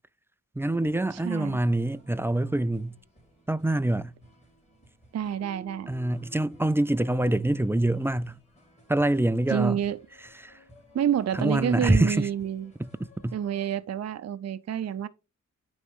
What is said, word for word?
งั้นวันนี้ก็น่าใช่จะประมาณนี้เดี๋ยวเราเอาไว้คุยกันรอบหน้าดีกว่าได้ได้ได้อ่ากิจกรรมเอาจริงกิจกรรมวัยเด็กนี่ถือว่าเยอะมากนะถ้าไล่เรียงนี่ก็จริงเยอะไม่หมดอะตทั้อนนี้งวันน่ะ ก็คือมีมีโอ้โหเยอะๆแต่ว่าโอเคก็อย่างว่า